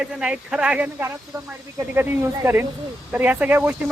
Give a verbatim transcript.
Night खरं आहे आणि घरात सुद्धा मी कधी कधी यूज करेन. तर ह्या सगळ्या गोष्टी